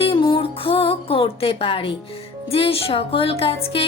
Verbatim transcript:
মূর্খ করতে পারে, যে সকল কাজকে